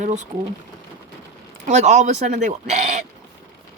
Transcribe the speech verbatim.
middle school. Like, all of a sudden, they went,